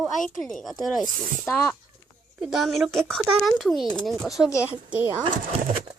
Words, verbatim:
아이클리가 들어있습니다. 그 다음 이렇게 커다란 통이 있는 거 소개할게요.